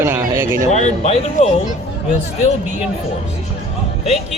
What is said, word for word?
Na, wired by the roll will still be enforced. Thank you.